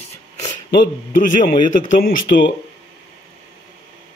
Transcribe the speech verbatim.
Но, друзья мои, это к тому, что